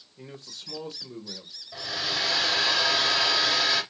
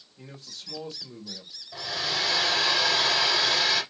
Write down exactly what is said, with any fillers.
You know, it's the smallest movement.